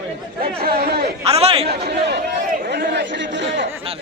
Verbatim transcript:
అరవై